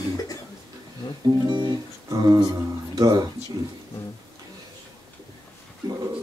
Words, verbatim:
А, да.